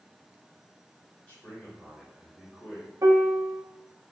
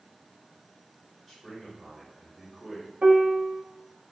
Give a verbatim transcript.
Spring of night, anything quick.